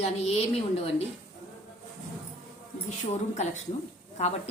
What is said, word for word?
కానీ ఏమీ ఉండవండి. ఇది షోరూమ్ కలెక్షన్ కాబట్టి